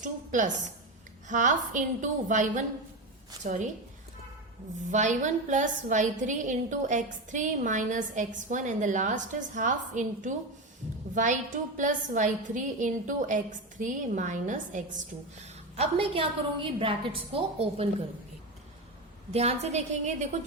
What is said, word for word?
Two plus half into Y one sorry Y one plus Y three into x three minus x one and the last is half into Y two plus Y three into x three minus x to. अब मैं क्या करूंगी, brackets को open करूंगी। ध्यान से देखेंगे, देखो